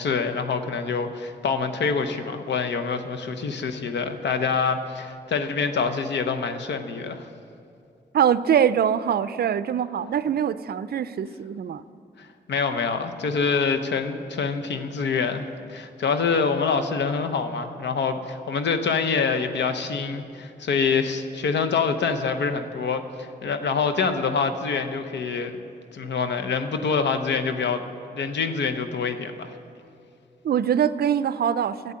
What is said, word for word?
是，然后可能就把我们推过去嘛，问有没有什么暑期实习的，大家在这边找实习也都蛮顺利的。还有这种好事儿，这么好，但是没有强制实习是吗？没有没有，就是纯纯凭自愿，主要是我们老师人很好嘛，然后我们这个专业也比较新，所以学生招的暂时还不是很多，然然后这样子的话，资源就可以怎么说呢？人不多的话，资源就比较人均资源就多一点吧。我觉得跟一个好导师